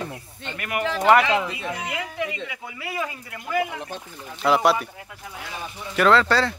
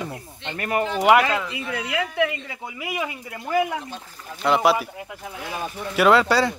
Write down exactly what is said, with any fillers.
Al mismo vaca. Ingredientes, ingre colmillos, ingre muelas. A la pati. Quiero ver, Pérez.